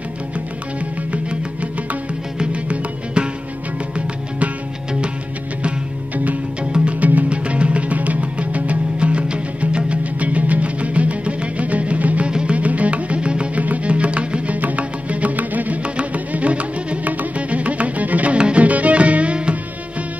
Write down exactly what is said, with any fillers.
(no speech)